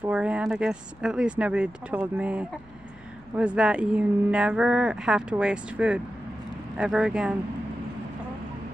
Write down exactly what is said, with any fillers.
beforehand, I guess, at least nobody told me, was that you never have to waste food ever again.